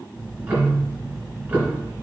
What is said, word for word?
(no speech)